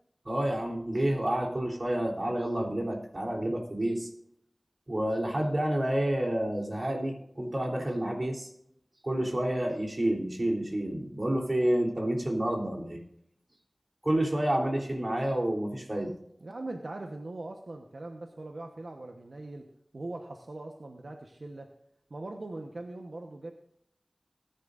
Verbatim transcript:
اه يا عم، جه وقعد كل شويه تعالى يلا اغلبك، تعالى اغلبك في بيس. ولحد يعني ما ايه زهقني، قمت رايح داخل معاه بيس. كل شويه يشيل يشيل يشيل، بقول له في ايه انت ما جيتش النهارده ولا ايه؟ كل شويه عمال يشيل معايا ومفيش فايده. يا عم انت عارف ان هو اصلا كلام بس، ولا بيعرف يلعب ولا بينيل، وهو الحصاله اصلا بتاعت الشله. ما برضه من كام يوم برضه جاب